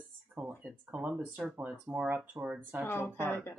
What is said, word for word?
It's Columbus Circle. It's more up towards Central oh, okay, Park.